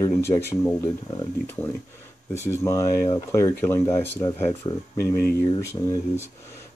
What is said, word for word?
injection molded uh, D twenty. This is my uh, player killing dice that I've had for many, many years, and it has